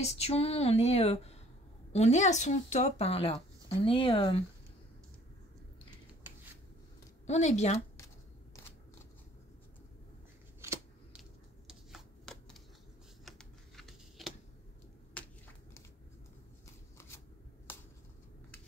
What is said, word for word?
Question, on est, euh, on est à son top hein, là. On est, euh, on est bien.